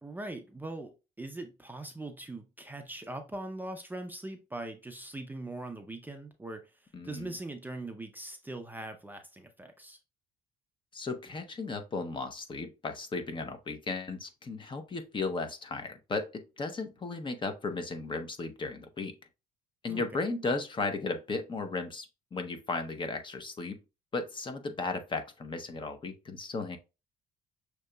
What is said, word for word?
Right. Well, is it possible to catch up on lost R E M sleep by just sleeping more on the weekend? Or does Mm. missing it during the week still have lasting effects? So, catching up on lost sleep by sleeping on our weekends can help you feel less tired, but it doesn't fully make up for missing R E M sleep during the week. And your Okay. brain does try to get a bit more R E Ms when you finally get extra sleep, but some of the bad effects from missing it all week can still hang.